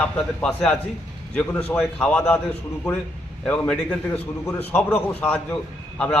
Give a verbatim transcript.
আপনাদের পাশে আছি, যে কোনো সময় খাওয়া দাওয়া থেকে শুরু করে এবং মেডিকেল থেকে শুরু করে সব রকম সাহায্য আমরা